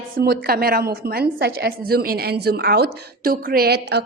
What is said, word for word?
smooth camera movement such as zoom in and zoom out to create a